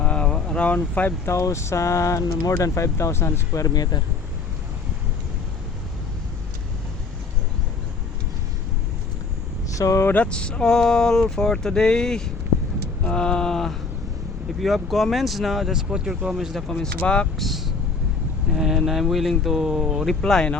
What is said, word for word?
uh, around five thousand, more than five thousand square meter. So that's all for today. Uh, if you have comments now, just put your comments in the comments box, and I'm willing to reply now.